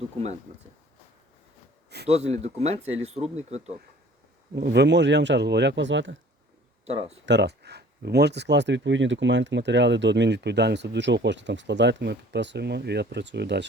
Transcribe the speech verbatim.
документ на це. Дозвільний документ – це лісорубний квиток. Ви можете, я вам ще раз говорю, як вас звати? Тарас. Тарас. Ви можете скласти відповідні документи, матеріали до адмінвідповідальності, до чого хочете там складайте, ми підписуємо і я працюю далі